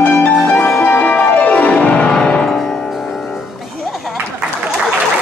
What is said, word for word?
(no speech)